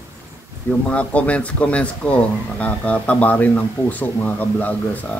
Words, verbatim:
Yung mga comments comments ko nakakataba rin ng puso mga ka-vloggers.